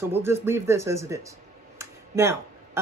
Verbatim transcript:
So we'll just leave this as it is. Now,